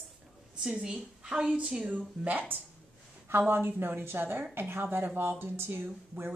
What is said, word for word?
Susie, how you two met, how long you've known each other, and how that evolved into where